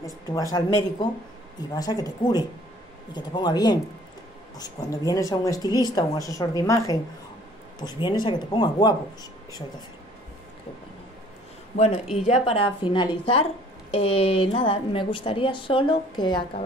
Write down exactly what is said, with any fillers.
Tú vas al médico y vas a que te cure y que te ponga bien. Pues cuando vienes a un estilista o un asesor de imagen, pues vienes a que te ponga guapo. Pues eso hay que hacer. Bueno, y ya para finalizar, eh, nada, me gustaría solo que acabara.